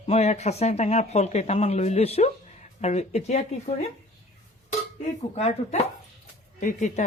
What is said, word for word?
মই খাচাই টেঙাৰ ফল কেইটামান লৈ লৈছোঁ আৰু এতিয়া কি কৰিম এই কুকাৰটোতে এইকেইটা